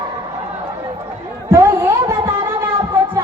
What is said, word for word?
तो ये बताना मैं आपको